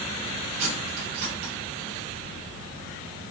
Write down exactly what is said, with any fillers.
(no speech)